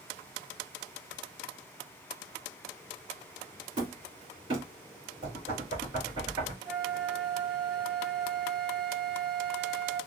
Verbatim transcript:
(no speech)